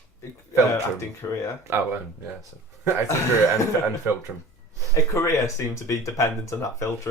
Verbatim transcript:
uh, acting career. Oh, um, yeah, so acting career and, and Filtrum. A career seemed to be dependent on that Filtrum.